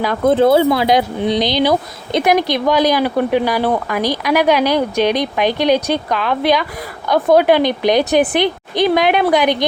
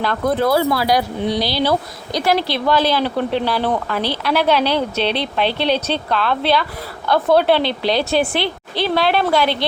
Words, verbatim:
నాకు role model, నేను ఇతనికి ఇవ్వాలి అనుకుంటున్నాను అని అనగానే జేడీ పైకి లేచి కావ్య ఫోటోని ప్లే చేసి ఈ మేడం గారికి